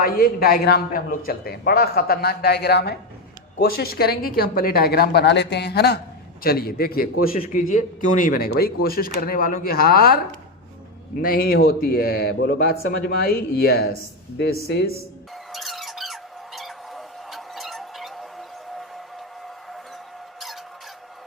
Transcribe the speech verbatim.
आइए एक डायग्राम पे हम लोग चलते हैं, बड़ा खतरनाक डायग्राम है। कोशिश करेंगे कि हम पहले डायग्राम बना लेते हैं, है ना। चलिए देखिए, कोशिश कीजिए, क्यों नहीं बनेगा भाई, कोशिश करने वालों की हार नहीं होती है। बोलो बात समझ में आई? Yes, this is